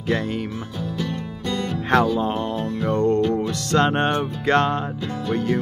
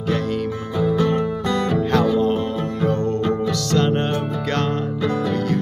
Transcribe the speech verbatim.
game. How long, O Son of God, will you